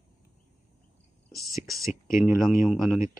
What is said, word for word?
siksikin nyo lang yung ano nito.